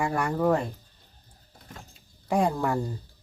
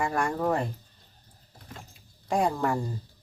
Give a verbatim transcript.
ล้างด้วยแป้งมัน